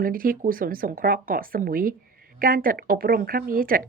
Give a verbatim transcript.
มูลนิธิกุศลสงเคราะห์เกาะสมุยการจัดอบรมครั้งนี้จัด